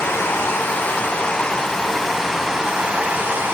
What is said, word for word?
(no speech)